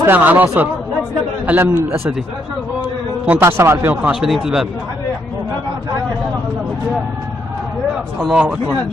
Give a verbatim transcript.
اسلام عناصر الامن الاسدي ثمانية عشر سبعة ألفين واثني عشر مدينة الباب. الله اكبر.